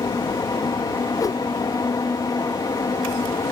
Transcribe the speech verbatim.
(no speech)